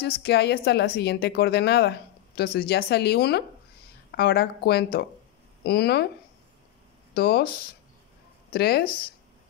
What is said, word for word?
que hay hasta la siguiente coordenada. Entonces ya salí uno, ahora cuento uno, dos, tres